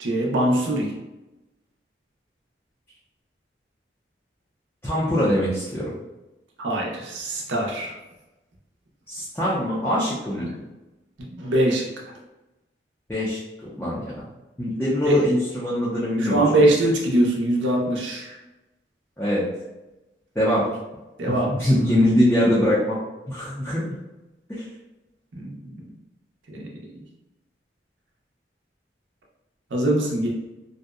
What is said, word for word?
C. Bansuri. Tampura demek istiyorum. Hayır. Star. Star mı? A şıkkı mı? B şıkkı. B şıkkı lan ya. Demin o enstrümanın adını biliyorum. Şu an beşte üç gidiyorsun. yüzde altmış. Evet. Devam. Devam. Yenildiğim yerde bırakmam. Hazır mısın? Git.